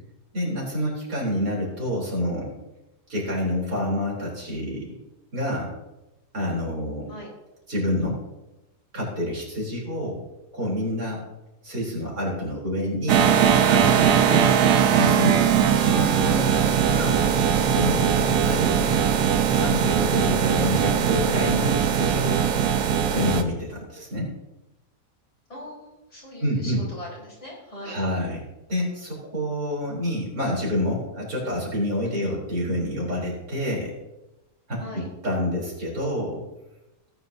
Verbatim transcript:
で、夏の期間になると、その、下界のファーマーたちが、あの、はい。自分の飼ってる羊を、こうみんなスイスのアルプの上にごひきの羊を面倒見てたんですね。ああ、そううんいう仕事があうん。るんですね。はい。はい。で、そこに、まあ、自分も、あ、ちょっと遊びにおいでよっていう風に呼ばれて、あ、はい。行ったんですけど